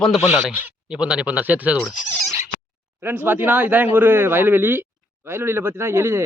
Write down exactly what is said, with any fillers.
பொந்த பொந்தாடை நீ பொந்தா நீ பொந்தா சேர்த்து சேர்த்து விடு. ஃப்ரெண்ட்ஸ் பார்த்தீங்கன்னா இதான் எங்கள் ஒரு வயல்வெளி. வயல்வெளியில் பார்த்தீங்கன்னா எலி